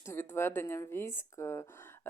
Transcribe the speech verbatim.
відведенням військ